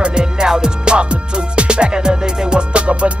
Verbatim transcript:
turning out as prostitutes. Back in the day they was stuck up, but